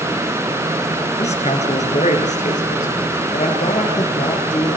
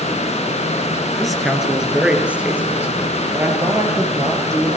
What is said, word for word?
This council is very distasteful to me, and I thought I could not do